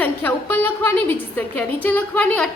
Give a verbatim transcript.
સંખ્યા ઉપર લખવાની, બીજી સંખ્યા નીચે લખવાની,